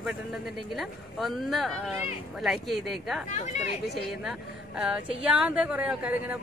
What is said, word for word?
പെട്ടെന്നുണ്ടെങ്കിൽ ഒന്ന് ലൈക്ക് ചെയ്തേക്കുക. സബ്സ്ക്രൈബ് ചെയ്യുന്ന ചെയ്യാതെ കുറേ ആൾക്കാർ ഇങ്ങനെ